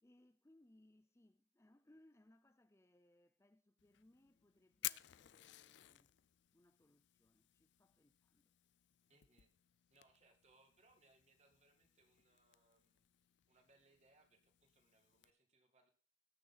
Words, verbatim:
E quindi sì, è, un- è una cosa che penso per me potrebbe essere una soluzione, ci sto pensando. Mhm. No, certo, però mi hai, mi hai dato veramente un, um, una bella idea perché appunto non ne avevo mai sentito parlare